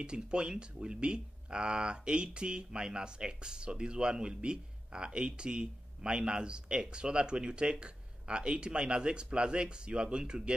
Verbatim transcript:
meeting point will be uh, eighty minus x. So this one will be uh, eighty minus x, so that when you take uh, eighty minus x plus x, you are going to get